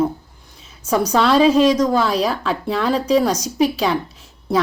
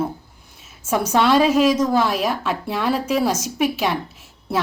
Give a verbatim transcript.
സംസാരഹേതുവായ അജ്ഞാനത്തെ നശിപ്പിക്കാൻ